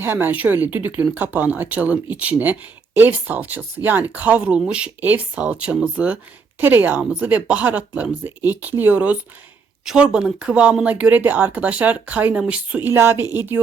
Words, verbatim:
Hemen şöyle düdüklünün kapağını açalım. İçine ev salçası, yani kavrulmuş ev salçamızı, tereyağımızı ve baharatlarımızı ekliyoruz. Çorbanın kıvamına göre de arkadaşlar kaynamış su ilave ediyoruz.